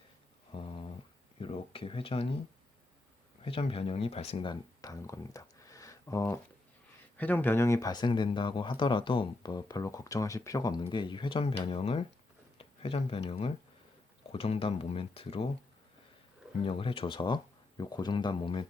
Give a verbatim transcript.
어, 이렇게 회전이 회전 변형이 발생한다는 겁니다. 어, 회전 변형이 발생된다고 하더라도 뭐 별로 걱정하실 필요가 없는 게 이 회전 변형을 회전 변형을 고정단 모멘트로 입력을 해줘서 이 고정단 모멘트